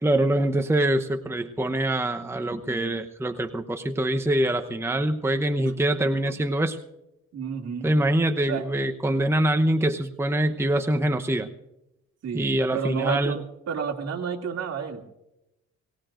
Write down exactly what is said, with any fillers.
Claro, la gente se, se predispone a, a lo que, a lo que el propósito dice y a la final puede que ni siquiera termine siendo eso. Ujú. Entonces Exacto. imagínate, eh, condenan a alguien que se supone que iba a ser un genocida y Sí, a la pero no ha final, hecho, pero a la final no ha hecho nada él.